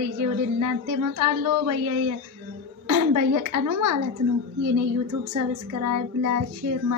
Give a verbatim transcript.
ወደ እናንተ መጣለው በየ በየቀኑ ማለት ነው የኔ ዩቲዩብ ሰብስክራይብ ላይክ ሼር